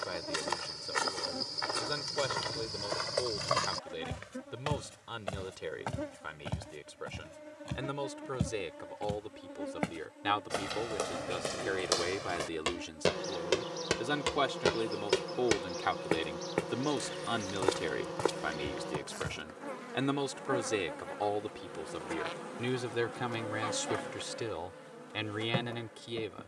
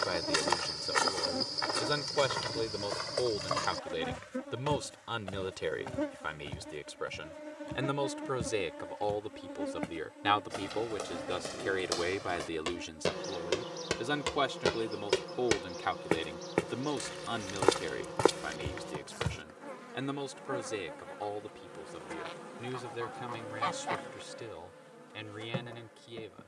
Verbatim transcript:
by the illusions of war, is unquestionably the most cold and calculating, the most unmilitary, if I may use the expression, and the most prosaic of all the peoples of the earth. Now the people, which is thus carried away by the illusions of glory, is unquestionably the most cold and calculating, the most unmilitary, if I may use the expression, and the most prosaic of all the peoples of the earth. News of their coming ran swifter still, and Rhiannon and Kieva